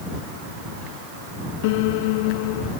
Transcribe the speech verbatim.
(no speech)